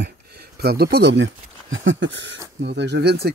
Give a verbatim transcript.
Prawdopodobnie. No także więcej